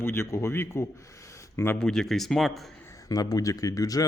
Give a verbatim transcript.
будь-якого віку, на будь-який смак, на будь-який бюджет.